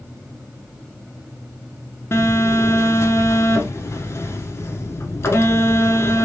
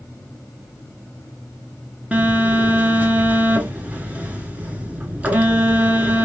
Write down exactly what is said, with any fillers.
(no speech)